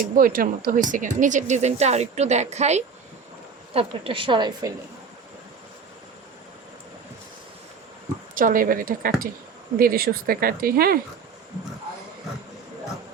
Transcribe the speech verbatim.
দেখবো এটার মতো হয়েছে কিনা। নিচের ডিজাইনটা আর একটু দেখাই, তারপর এটা সরাই ফেলি। চলো এবার এটা কাটি, ধীরে সুস্থে কাটি। হ্যাঁ,